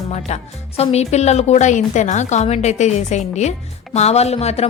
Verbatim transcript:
అనమాట. సో మీ పిల్లలు కూడా ఇంతేనా? కామెంట్ అయితే చేసేయండి. మా వాళ్ళు మాత్రం